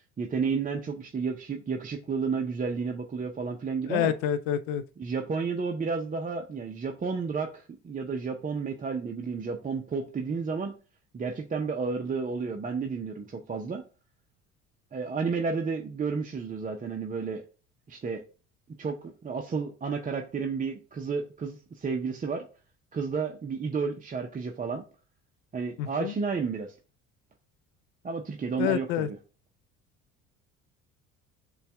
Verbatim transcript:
Yeteneğinden çok işte yakışık, yakışıklılığına, güzelliğine bakılıyor falan filan gibi ama Evet, evet, evet, evet. Japonya'da o biraz daha yani Japon rock ya da Japon metal ne bileyim Japon pop dediğin zaman gerçekten bir ağırlığı oluyor. Ben de dinliyorum çok fazla. E, animelerde de görmüşüzdür zaten hani böyle işte çok asıl ana karakterin bir kızı kız sevgilisi var. Kız da bir idol şarkıcı falan. Hani Hı hı. aşinayım biraz. Ama Türkiye'de onlar Evet, yok tabii. evet.